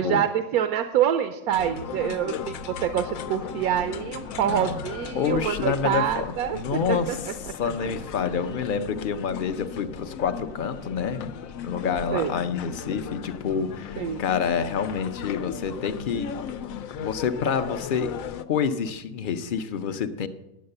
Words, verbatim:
Já adicione a sua lista aí. Eu vi que você gosta de curtir aí, um forrozinho, Oxe, uma noitada. Nossa, nem me fale. Eu me lembro que uma vez eu fui pros Quatro Cantos, né? Um lugar lá, lá em Recife. Tipo, Sim. cara, é realmente você tem que... Você, pra você coexistir em Recife, você tem